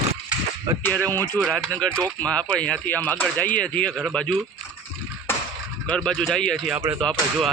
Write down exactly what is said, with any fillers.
અત્યારે હું છું રાજનગર ચોકમાં. આપણે અહીંયાથી આમ આગળ જઈએ છીએ ઘર બાજુ ઘર બાજુ જઈએ છીએ આપણે. તો આપણે જો